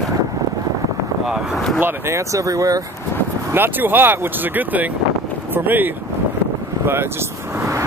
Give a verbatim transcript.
Uh, a lot of ants everywhere. Not too hot, which is a good thing for me, but just